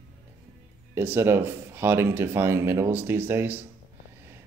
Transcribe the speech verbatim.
instead of having to find middles these days,